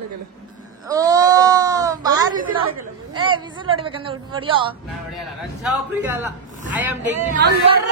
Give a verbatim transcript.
ಓ ಬಾರಿ ಬಿಡ. ಏ ವಿಸಿಲ್ ಹೊಡಿಬೇಕಂದ್ರೆ ಹೊಡಿಯೋ. ನಾ ಹೊಡಿಯಲ್ಲ. ರಕ್ಷಾ ಪ್ರಿಯ ಅಲ್ಲ. I am degree.